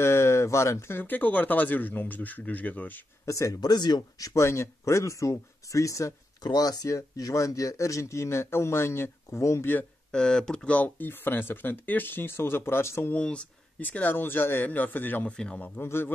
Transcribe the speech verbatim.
Uh, Varane. Porquê é que eu agora estava a dizer os nomes dos, dos jogadores? A sério. Brasil, Espanha, Coreia do Sul, Suíça, Croácia, Islândia, Argentina, Alemanha, Colômbia, uh, Portugal e França. Portanto, estes sim são os apurados. São onze. E se calhar onze já é melhor fazer já uma final, mal. Vamos,